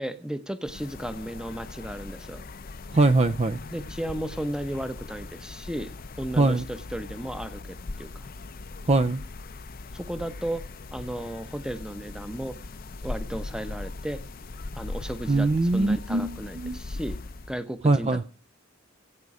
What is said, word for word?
え、で、ちょっと静かめの街があるんですよ。はいはいはい。で、治安もそんなに悪くないですし、女のはい。人一人でも歩けるっていうか、はい。そこだと、あの、ホテルの値段も割と抑えられて、あの、お食うー事だってそんなに高ん。くないですし、外国人だ、はいはい。